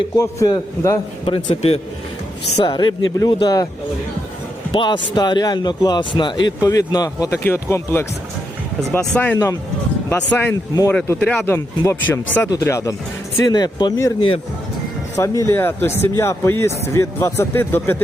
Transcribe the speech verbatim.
Кофе, да, в принципі, все. Рибні блюда, паста реально класна. І відповідно отакий от комплекс з басейном. Басейн, море тут рядом. В общем, все тут рядом. Ціни помірні. Фамілія, тобто сім'я поїсть від двадцяти до п'ятдесяти.